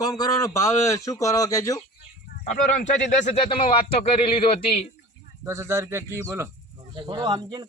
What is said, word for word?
કામ કરવાનો ભાવ શું કરો કેજો? આપણો રમછાજી દસ હજાર તમે વાત તો કરી લીધો હતી. દસ હજાર રૂપિયા કી બોલો થોડું સમજીને